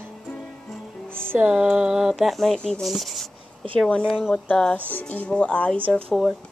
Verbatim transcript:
So that might be one. If you're wondering what the evil eyes are for,